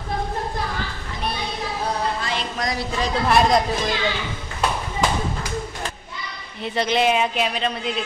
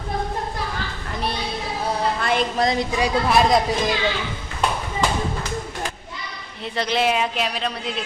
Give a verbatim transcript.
आणि हा एक माझा मित्र आहे, तो बाहेर जातो कुठेतरी. हे सगळे या कॅमेरामध्ये